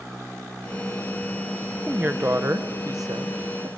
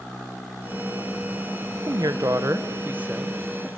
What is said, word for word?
"Come here, daughter," he said.